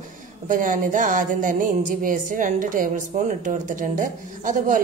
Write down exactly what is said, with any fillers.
അപ്പോൾ ഞാനിത് ആദ്യം തന്നെ ഇഞ്ചി പേസ്റ്റ് രണ്ട് ടേബിൾ സ്പൂൺ ഇട്ട് കൊടുത്തിട്ടുണ്ട്. അതുപോലെ